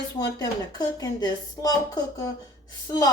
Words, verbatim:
just want them to cook in this slow cooker, slow.